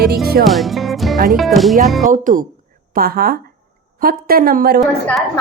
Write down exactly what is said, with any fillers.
निरीक्षण आणि करूया कौतुक. पहा फक्त नंबर. नमस्कार.